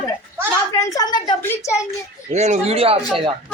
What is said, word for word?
మా ఫ్రెండ్స్ అందరు డబ్బులు ఇచ్చాయండి. Video of చేయదా?